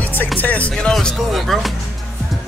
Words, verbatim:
You take tests, you know, in school, bro.